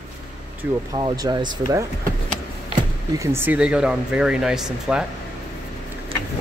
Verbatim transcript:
Do apologize for that. You can see they go down very nice and flat.